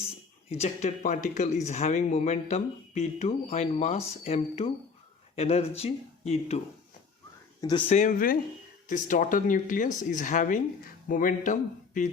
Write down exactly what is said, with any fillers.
ejected particle is having momentum p two and mass m two, energy E two. In the same way, this daughter nucleus is having momentum p